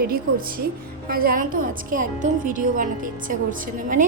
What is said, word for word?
ready করছি আর জানো তো আজকে একদম ভিডিও বানাতে ইচ্ছা করছে না, মানে